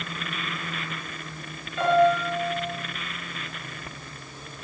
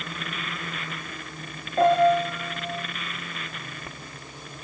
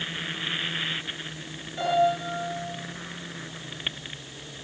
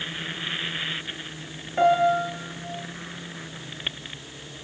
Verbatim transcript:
(no speech)